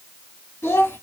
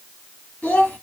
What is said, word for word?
Yes.